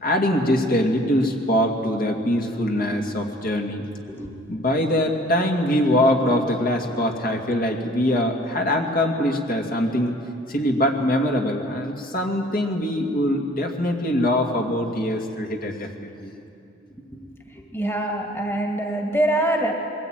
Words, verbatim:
adding just a little spark to the peacefulness of journey. By the time we walked off the glass path, I feel like we uh, had accomplished uh, something silly but memorable, and something we will definitely laugh about years later. Definitely. Yeah, and uh, there are